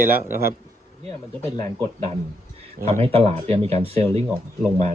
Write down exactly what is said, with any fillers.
แล้วนะครับเนี่ยมันจะเป็นแรงกดดันทำให้ตลาดเนี่ยมีการเซลลิ่งออกลงมา